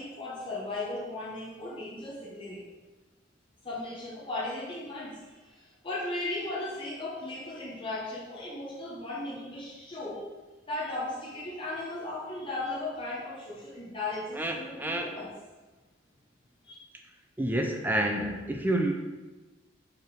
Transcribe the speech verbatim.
for survival bonding or danger signaling submission of participating minds, but really for the sake of playful interaction or emotional bonding, which show that domesticated animals often develop a kind of social intelligence similar to humans. Yes, and if you